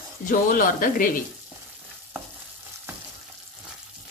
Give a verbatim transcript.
jhol or the gravy.